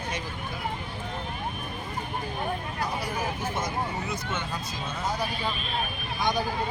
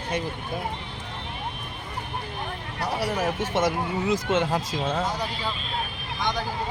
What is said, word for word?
আমাকে না বুঝতে পারা লুজ করে হাঁটছিল না